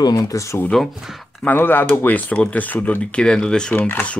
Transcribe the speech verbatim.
non tessuto, mi hanno dato questo con tessuto, chiedendo tessuto non tessuto.